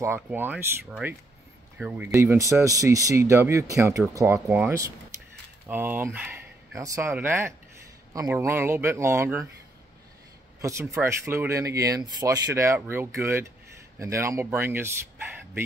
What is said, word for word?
clockwise, right? Here we go. It even says C C W counterclockwise. Um, outside of that, I'm going to run a little bit longer, put some fresh fluid in again, flush it out real good, and then I'm going to bring this